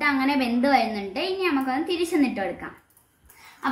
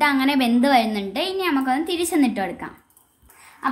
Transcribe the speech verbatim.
അങ്ങനെ വെന്ത് വരുന്നുണ്ട്. ഇനി നമുക്കൊന്ന് തിരിച്ചെന്നിട്ട് കൊടുക്കാം.